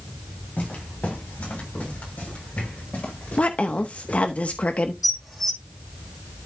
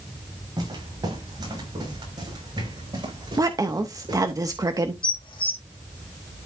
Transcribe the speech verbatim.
What else does this crooked